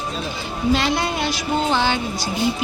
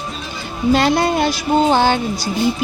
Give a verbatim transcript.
মেলায় আসবো আর জিলিপি